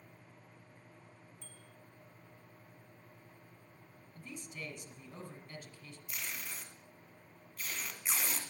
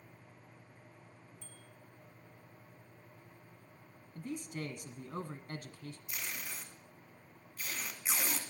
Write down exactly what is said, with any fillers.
In these days of the over-education...